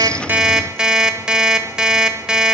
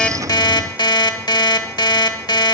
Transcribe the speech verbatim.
(no speech)